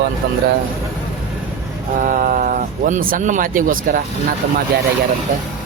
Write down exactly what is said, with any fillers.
ಅಂತಂದ್ರೆ ಒಂದು ಸಣ್ಣ ಮಾತಿಗೋಸ್ಕರ ಅಣ್ಣ ತಮ್ಮ ಬ್ಯಾರೆ ಆಗ್ಯಾರಂತ